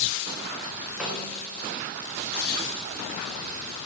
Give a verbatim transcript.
(no speech)